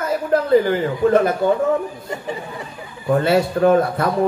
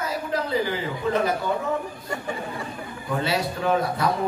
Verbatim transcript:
Ai cũng đang lười lười, cũng là có đó. Cholesterol là tham